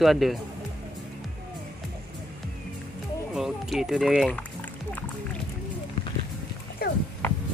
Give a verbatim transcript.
tu ada. Okey, tu dia geng.